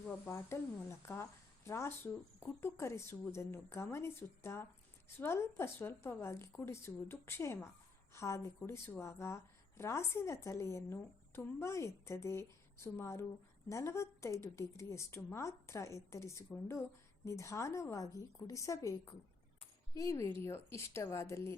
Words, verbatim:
Bottle ಮೂಲಕ ರಾಸು ಗುಟುಕರಿಸುವುದನ್ನು ಗಮನಿಸುತ್ತಾ ಸ್ವಲ್ಪ ಸ್ವಲ್ಪವಾಗಿ ಕುಡಿಸುವುದು ಕ್ಷೇಮ. ಹಾಗೆ ಕುಡಿಸುವಾಗ ರಾಸಿನ ತಲೆಯನ್ನು ತುಂಬ ಎತ್ತದೆ ಸುಮಾರು ನಲವತ್ತೈದು ಡಿಗ್ರಿಯಷ್ಟು ಮಾತ್ರ ಎತ್ತರಿಸಿಕೊಂಡು ನಿಧಾನವಾಗಿ ಕುಡಿಸಬೇಕು. ಈ ವಿಡಿಯೋ ಇಷ್ಟವಾದಲ್ಲಿ